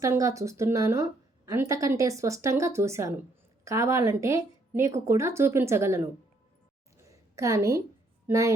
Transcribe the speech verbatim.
స్పష్టంగా చూస్తున్నానో అంతకంటే స్పష్టంగా చూశాను. కావాలంటే నీకు కూడా చూపించగలను. కానీ నాయన